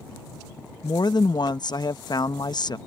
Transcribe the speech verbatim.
More than once I have found myself